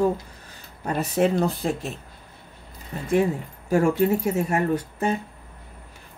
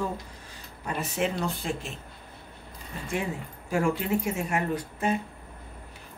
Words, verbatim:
para hacer no sé qué, ¿me entienden? Pero tienes que dejarlo estar.